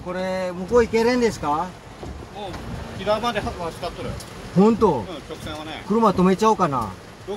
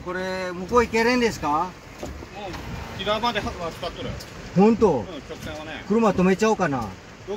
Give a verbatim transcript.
これ向こう行けるんですか？もう平場では使っとる。本当？うん、直線はね。車止めちゃおうかな。ど